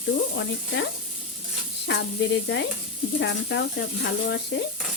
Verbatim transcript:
একটু অনেকটা স্বাদ বেড়ে যায়, ঘ্রাণটাও ভালো আসে।